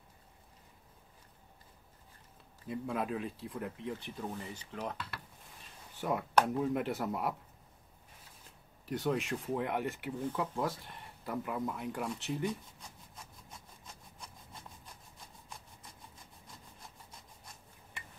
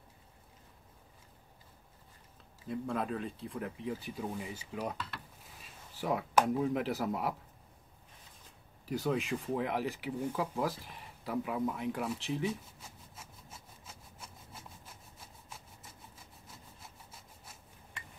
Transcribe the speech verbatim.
Nimmt man natürlich die von der Bio-Zitrone, ist klar. So, dann holen wir das einmal ab. Das habe ich schon vorher alles gewohnt gehabt, was? Dann brauchen wir ein Gramm Chili.